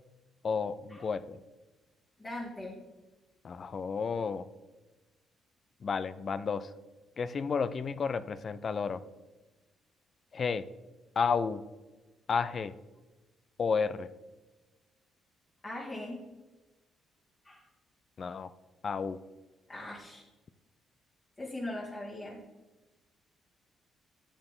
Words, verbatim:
o web. Dante. Ajo. Vale, van dos. ¿Qué símbolo químico representa el oro? G, A U, A G o R. A G. No, A U. Ay, ese sí no lo sabía.